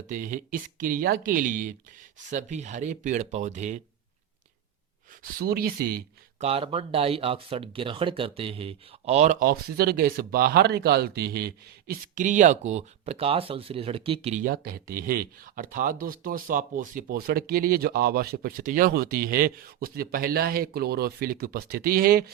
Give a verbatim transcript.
हैं। इस क्रिया के लिए सभी हरे पेड़ पौधे सूर्य से कार्बन डाइऑक्साइड ग्रहण करते हैं और ऑक्सीजन गैस बाहर निकालते हैं। इस क्रिया को प्रकाश संश्लेषण की क्रिया कहते हैं। अर्थात दोस्तों स्वापोषी पोषण के लिए जो आवश्यक परिस्थितियां होती हैं उसमें पहला है क्लोरोफिल की उपस्थिति है,